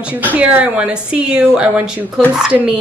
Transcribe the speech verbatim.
I want you here, I want to see you, I want you close to me.